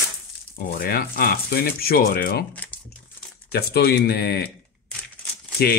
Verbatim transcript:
Ωραία. Α, αυτό είναι πιο ωραίο. Και αυτό είναι cake